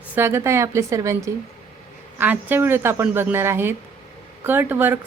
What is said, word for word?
स्वागत आहे आपले सर्वांचे। आजच्या व्हिडिओत आपण बघणार आहेत कट वर्क